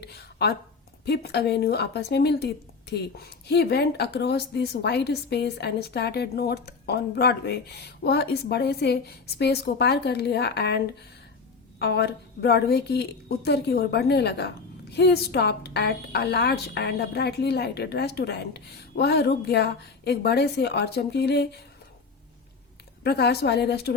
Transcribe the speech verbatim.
और fifth Avenue आपस में मिलती थी। He went across this wide space and started north on Broadway. वह इस बड़े से स्पेस को पार कर लिया एंड और ब्रॉडवे की उत्तर की ओर बढ़ने लगा। He stopped at a large and a brightly lighted restaurant. वह रुक गया एक बड़े से और चमकीले प्रकाश वाले रेस्टोरेंट